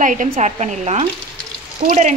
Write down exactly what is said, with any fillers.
Items add பண்ணிடலாம். கூட